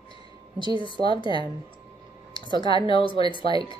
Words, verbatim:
And Jesus loved him. So God knows what it's like